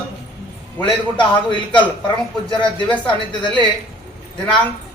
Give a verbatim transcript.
ಗುಳೇದಗುಡ್ಡ ಹಾಗೂ ಇಲ್ಕಲ್ ಪರಮ ಪೂಜ್ಯರ ದಿವ್ಯ ಸಾನ್ನಿಧ್ಯದಲ್ಲಿ ದಿನಾಂಕ